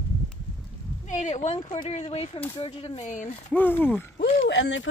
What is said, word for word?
Made it one quarter of the way from Georgia to Maine. Woo! Woo! And they put